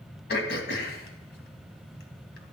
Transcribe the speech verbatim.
(no speech)